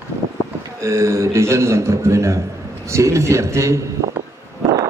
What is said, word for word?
euh, les jeunes entrepreneurs. C'est une fierté